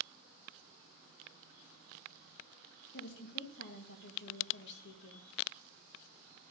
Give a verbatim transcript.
There was complete silence after Julie finished speaking.